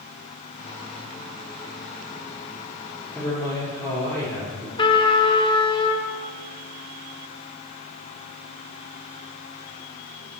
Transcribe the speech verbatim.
I don't know how I have to.